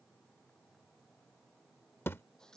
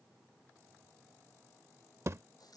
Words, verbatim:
(no speech)